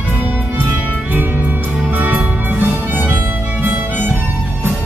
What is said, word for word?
(no speech)